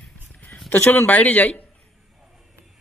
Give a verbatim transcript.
তো চলুন বাইরে যাই।